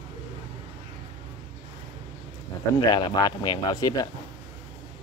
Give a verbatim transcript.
Tính ra là ba trăm ngàn bao ship đó.